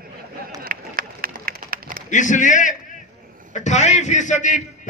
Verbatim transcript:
इसलिए अठाई फीसदी